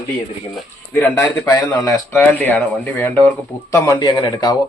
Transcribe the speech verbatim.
വണ്ടി ചെയ്തിരിക്കുന്നത്. ഇത് രണ്ടായിരത്തി പതിനൊന്നാണ്, എക്സ്ട്രാലിറ്റി ആണ് വണ്ടി. വേണ്ടവർക്ക് പുത്തൻ വണ്ടി അങ്ങനെ എടുക്കാവോ.